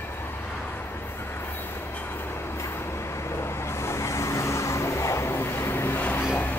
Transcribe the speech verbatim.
(no speech)